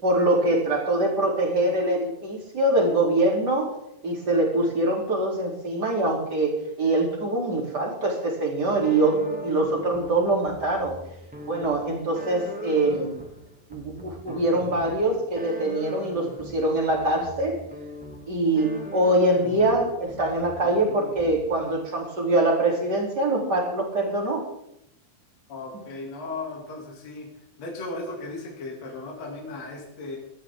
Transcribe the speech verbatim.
por lo que trató de proteger el edificio del gobierno y se le pusieron todos encima y aunque y él tuvo un infarto, este señor, y, y los otros dos lo mataron. Bueno, entonces eh, hubieron varios que detenieron y los pusieron en la cárcel y hoy en día están en la calle porque cuando Trump subió a la presidencia los, los perdonó. Ok, no, entonces sí. De hecho, es lo que dicen que perdonó también a este